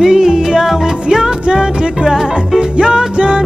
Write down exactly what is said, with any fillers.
Be with your turn to cry, your turn